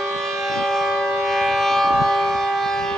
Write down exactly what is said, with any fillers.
(no speech)